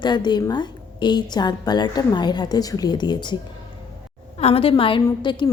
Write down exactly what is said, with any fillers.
তা দে মা এই চাঁদপালাটা মায়ের হাতে ঝুলিয়ে দিয়েছি। আমাদের মায়ের মুখটা কি